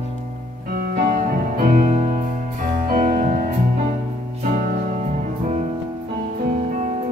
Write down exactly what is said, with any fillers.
(no speech)